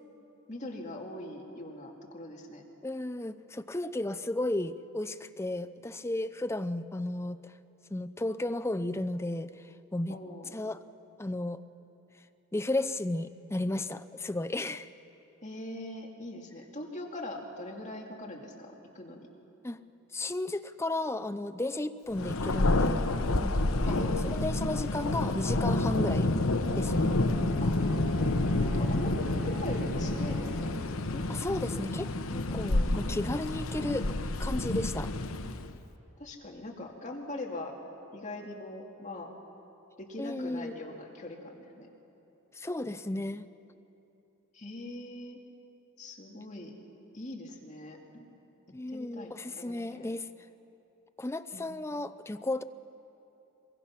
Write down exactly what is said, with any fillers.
緑が多いようなところですね。うん、そう、空気がすごい美味しくて、私普段、あの、その東京の方にいるので、もうめっちおゃ、あの、リフレッシュになりました。すごい。ええ、いいですね。東京からどれぐらいかかるんですか？行くのに。あ、新宿から、あの、電車一本で行けるので、あの、あの、その電車の時間がにじかんはんぐらいですね。あ、でも思ってたより近いですね。あ、そうですね。結構、もう気軽に行ける感じでした。確かになんか頑張れば日帰りもまあできうなくないん、ような距離感ですね。そうですね。へえ、すごいいいですね。行ってみうん、たいな。おすす長野県。めです。小夏さんうん。は旅行